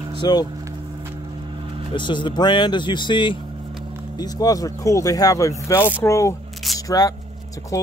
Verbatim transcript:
So this is the brand, as you see. These gloves are cool. They have a Velcro strap to close